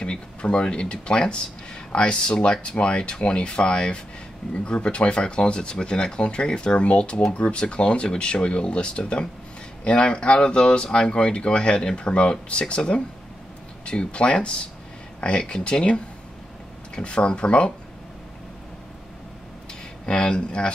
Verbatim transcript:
can be promoted into plants. I select my twenty-five group of twenty-five clones that's within that clone tree. If there are multiple groups of clones, it would show you a list of them. And I'm out of those, I'm going to go ahead and promote six of them to plants. I hit continue, confirm promote, and ask